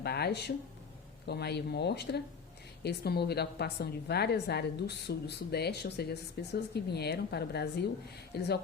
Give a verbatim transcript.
Baixo, como aí mostra, eles promoveram a ocupação de várias áreas do sul e do sudeste, ou seja, essas pessoas que vieram para o Brasil, eles